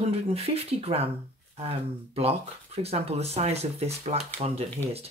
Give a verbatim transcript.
one hundred fifty gram um, block, for example, the size of this black fondant here is